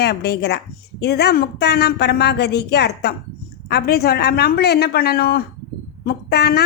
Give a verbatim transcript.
அப்படிங்கிறான். இதுதான் முக்தானாம் பரமாகதிக்கு அர்த்தம். அப்படின்னு சொல் நம்மளும் என்ன பண்ணணும்? முக்தானா